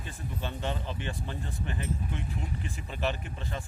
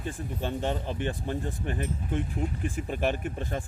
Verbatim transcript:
किसी दुकानदार अभी असमंजस में है, कोई छूट किसी प्रकार की प्रशासन